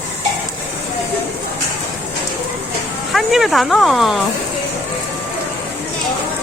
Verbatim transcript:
한 입에 다 넣어.